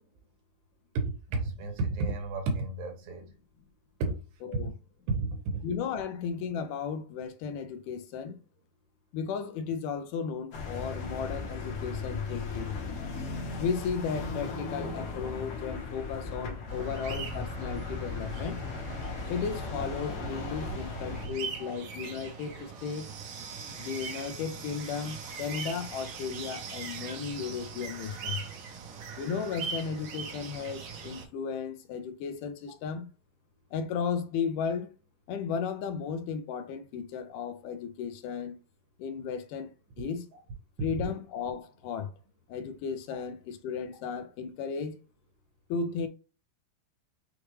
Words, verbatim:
It's been sitting and working, that's it. Oh, you know, I am thinking about Western education because it is also known for modern education thinking. We see that practical approach and focus on overall personality development. It is followed mainly in countries like United States, the United Kingdom, Canada, Australia, and many European nations. You know, Western education has influenced education system across the world, and one of the most important feature of education in Western is freedom of thought. Education students are encouraged to think